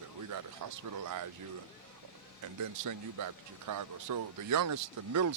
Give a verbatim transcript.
We got to hospitalize you and then send you back to Chicago. So the youngest, the middle